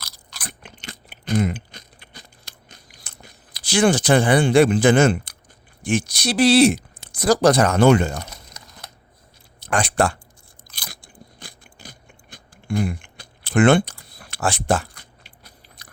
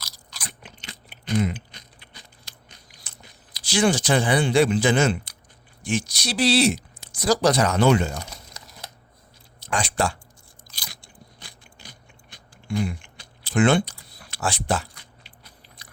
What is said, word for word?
음. 시즌 자체는 잘했는데 문제는 이 칩이 생각보다 잘 안 어울려요. 아쉽다. 음, 결론 아쉽다.